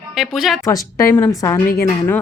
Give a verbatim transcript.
ಏ ಪೂಜಾ first time ನಮ್ಮ ಸಾನ್ವಿಗೆ ನಾನು